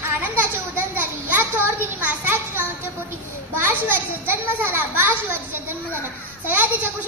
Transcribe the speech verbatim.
आनंदाची उधन झाली. या थोर दिनी मासाच्या पोटी बाळ शिवाजीचा जन्म झाला. बाळ शिवाजीचा जन्म झाला. सह्याद्रीच्या